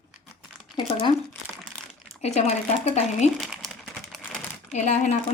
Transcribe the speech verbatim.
हे बघा याच्यामध्ये टाकत आहे मी. याला आहे ना आपण